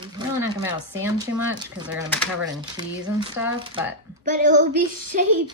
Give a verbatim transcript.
I don't want to come out of sand too much because they're going to be covered in cheese and stuff, but... But it will be shaped